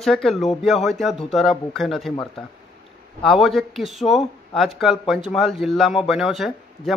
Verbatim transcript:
છે કે લોભિયા હોય ત્યાં ધુતારા ભૂખે નથી મરતા। આવો જ એક કિસ્સો આજકાલ પંચમહાલ જિલ્લામાં બન્યો છે, જેમાં